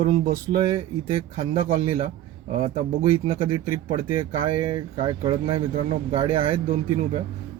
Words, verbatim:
करून बसलोय इथे खांदा कॉलनीला. आता बघू इथनं कधी ट्रिप पडते काय काय कळत नाही मित्रांनो. गाड्या आहेत दोन तीन उभ्या